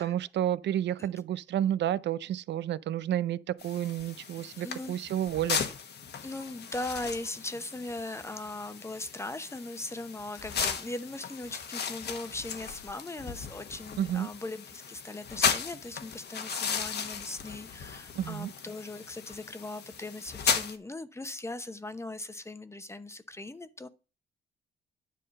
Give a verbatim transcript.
Потому что переехать в другую страну, да, это очень сложно. Это нужно иметь такую, ничего себе, Ну какую силу воли. ну да, если честно, мне, а, было страшно, но всё равно, как бы, я думаю, что не очень не смогу общение с мамой. У нас очень, Мгм. а, были близкие стали отношения, то есть мы постоянно созванивались с ней. А, Мгм. тоже, вот, кстати, закрывала потребность в общении. Ну и плюс я созванивалась со своими друзьями с Украины, то